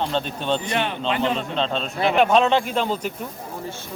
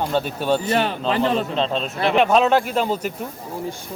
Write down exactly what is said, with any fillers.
আমরা দেখতে পাচ্ছি নরমাল রসুন আঠারোশো টাকা। ভালোটা কি দাম বলছে একটু?